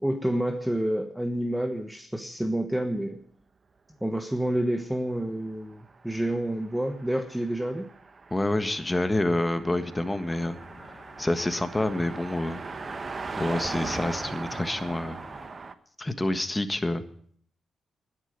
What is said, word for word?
automate euh, animal, je sais pas si c'est le bon terme, mais on voit souvent l'éléphant euh, géant en bois. D'ailleurs, tu y es déjà allé? Ouais, ouais, j'y suis déjà allé, euh, bah évidemment, mais euh, c'est assez sympa, mais bon, euh, bon, c'est, ça reste une attraction euh, très touristique. euh,